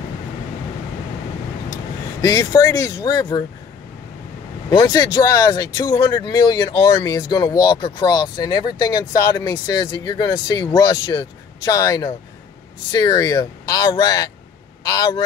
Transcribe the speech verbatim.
The Euphrates River, once it dries, a two hundred million army is going to walk across. And everything inside of me says that you're going to see Russia, China, Syria, Iraq, Iran.